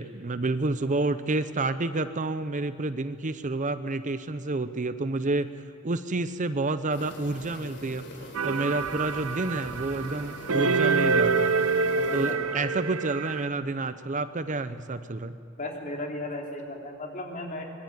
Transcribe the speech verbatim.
मैं बिल्कुल सुबह उठ के स्टार्ट ही करता हूँ, मेरे पूरे दिन की शुरुआत मेडिटेशन से होती है, तो मुझे उस चीज़ से बहुत ज़्यादा ऊर्जा मिलती है और मेरा पूरा जो दिन है वो एकदम ऊर्जा में ही जाता है। तो ऐसा कुछ चल रहा है मेरा दिन आजकल। आपका क्या हिसाब चल रहा है? बस मेरा भी यार ऐसे ही चल रहा है। मतलब मैं